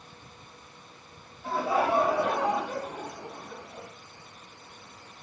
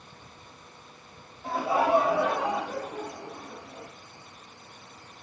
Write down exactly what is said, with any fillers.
(no speech)